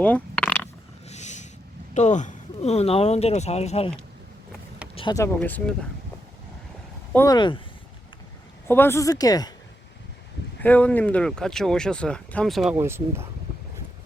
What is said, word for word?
또 어, 나오는 대로 살살 찾아보겠습니다. 오늘은 호반수습회 회원님들 같이 오셔서 참석하고 있습니다.